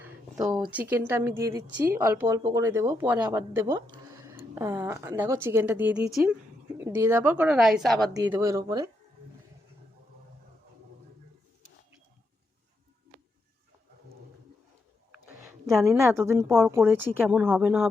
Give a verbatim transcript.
তো চিকেনটা আমি দিয়ে দিচ্ছি, অল্প অল্প করে দেব, পরে আবার দেব। দেখো চিকেনটা দিয়ে দিয়েছি, দিয়ে দেওয়ার পর করে রাইস আবার দিয়ে দেবো এর উপরে। জানি না এতদিন পর করেছি কেমন হবে না হবে।